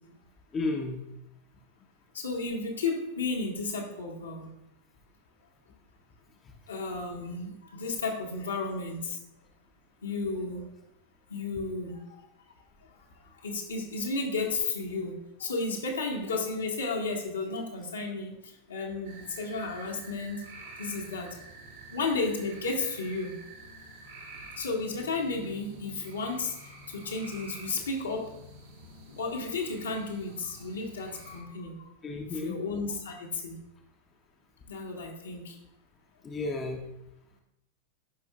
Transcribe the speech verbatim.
So if you keep being in this type of um, um, this type of environment, you you it, it, it really gets to you. So it's better you, because you may say, oh yes, it does not concern me, um, sexual harassment, this is that. One day it may get to you. So it's better maybe if you want to change things, you speak up. Or if you think you can't do it, you leave that company for your own sanity. That's what I think. Yeah.